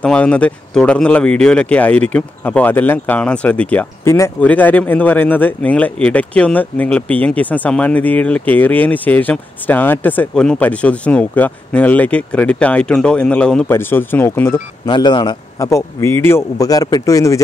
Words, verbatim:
വ്യക്തമാകുന്നത് തുടർന്നുള്ള വീഡിയോയിലൊക്കെ ആയിരിക്കും. അപ്പോൾ അതെല്ലാം കാണാൻ ശ്രദ്ധിക്കുക. പിന്നെ ഒരു കാര്യം എന്ന് പറയുന്നത്, നിങ്ങൾ ഇടയ്ക്ക് ഒന്ന് നിങ്ങൾ പി എം കിസാൻ സമ്മാൻ നിധിയിൽ കയറിയതിന് ശേഷം സ്റ്റാറ്റസ് ഒന്ന് പരിശോധിച്ച് നോക്കുക. നിങ്ങളിലേക്ക് ക്രെഡിറ്റ് ആയിട്ടുണ്ടോ എന്നുള്ളതൊന്ന് പരിശോധിച്ച് നോക്കുന്നത് നല്ലതാണ്. അപ്പോൾ വീഡിയോ ഉപകാരപ്പെട്ടു എന്ന് വിചാരിച്ചു